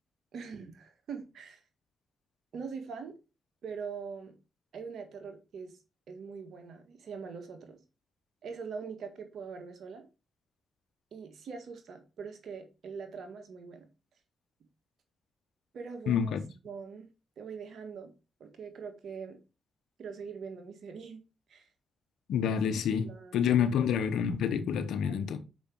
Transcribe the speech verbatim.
No soy fan, pero hay una de terror que es, es muy buena y se llama Los Otros. Esa es la única que puedo verme sola y sí asusta, pero es que la trama es muy buena. Pero bueno, Nunca. Simón, te voy dejando porque creo que quiero seguir viendo mi serie. Dale, sí. Pues yo me pondré a ver una película también entonces.